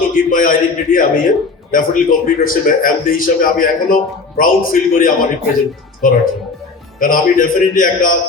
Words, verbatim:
give my identity আমি daffodil কম্পিউটার্সের MD হিসাবে আমি এখনো প্রাউড ফিল করি আমার রিপ্রেজেন্ট করার জন্য, কারণ আমি ডেফিনেটলি একটা